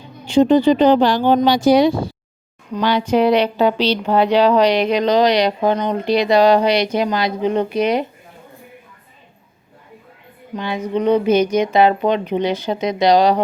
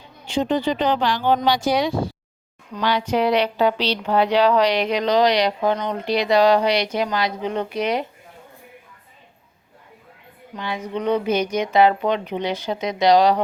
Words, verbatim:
ছোট ছোট ভাঙন মাছের মাছের একটা পিঠ ভাজা হয়ে গেল। এখন উল্টিয়ে দেওয়া হয়েছে মাছগুলোকে। মাছগুলো ভেজে তারপর ঝোলের সাথে দেওয়া